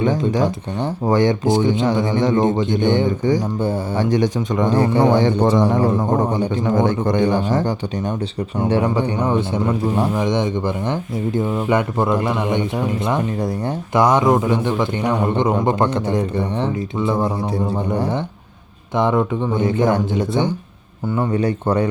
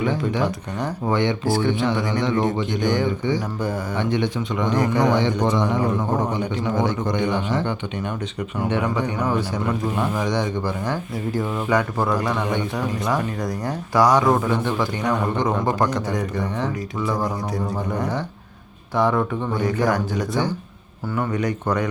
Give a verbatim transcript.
பார்த்துக்கோங்க. Wire description பார்த்தீங்கன்னா low பட்ஜெட்லேயே இருக்குது. நம்ம அஞ்சு லட்சம் சொல்கிறாங்க. இன்னும் ஒயர் போகிறதுனால ஒன்றும் கூட கொஞ்சம் விலை குறையலாங்க. தொட்டிங்கன்னா டிஸ்கிரிப்ஷன். இந்த இடம் பார்த்தீங்கன்னா ஒரு செம்மண் பூமி மாதிரி தான் இருக்குது பாருங்கள். இந்த வீடியோ ஃப்ளாட் போடுறதுலாம் நல்லா யூஸ் பண்ணிக்கலாம். பண்ணிடாதீங்க. தார் ரோட்லேருந்து பார்த்தீங்கன்னா உங்களுக்கு ரொம்ப பக்கத்தில் இருக்குதுங்க. உள்ளே வரணும் மாதிரி இல்லை. தார் ரோட்டுக்கும் ஒரு அஞ்சு லட்சம் இன்னும் விலை குறையல.